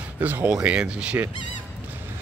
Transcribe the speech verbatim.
Just hold hands and shit.